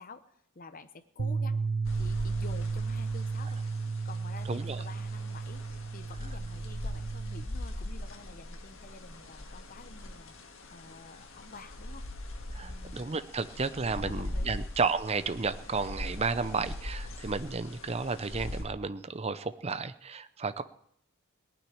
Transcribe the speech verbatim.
sáu là bạn sẽ cố gắng chị chị dồn trong hai tư sáu thôi. Còn ngoài ra thì Đúng rồi. từ ba năm bảy thì vẫn dành thời gian cho bản thân nghỉ ngơi, cũng như là quay là dành thời gian cho gia đình và con cái cũng như là ờ, ông bà, đúng không? Ừm, Đúng rồi, thực chất là mình chọn thời dành chọn ngày Chủ nhật, còn ngày ba năm bảy thì mình dành cái đó là thời gian để mà mình tự hồi phục lại và có